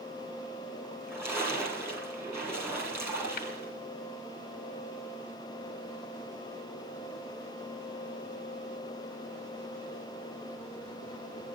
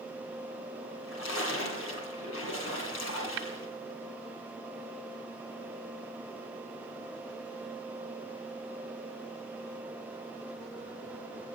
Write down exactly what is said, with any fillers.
(no speech)